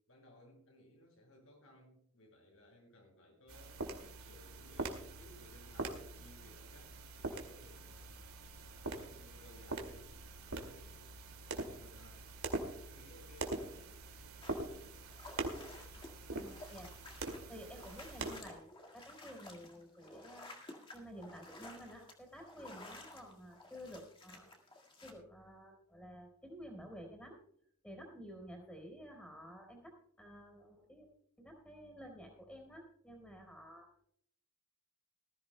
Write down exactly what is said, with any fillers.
Ban đầu em em nghĩ nó sẽ hơi khó khăn, vì vậy là em cần phải có sự chuẩn bị trước về tinh thần để di chuyển các đối tượng mà có thể nguy cơ cao này. Còn à, em nghĩ ok mà. Dạ, thì em cũng biết là như vậy. Cái tác quyền thì cũng nhưng mà hiện tại Việt Nam mình á, cái tác quyền nó còn à, chưa được à, chưa được à, gọi là chính quyền bảo vệ cho lắm. Thì rất nhiều nghệ sĩ họ em thích à, cái em thích cái lên nhạc của em á, nhưng mà họ